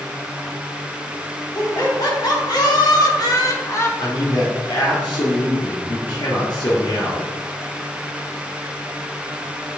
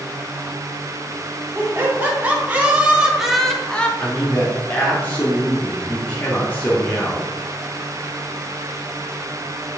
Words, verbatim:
I mean that absolutely. You cannot still meow.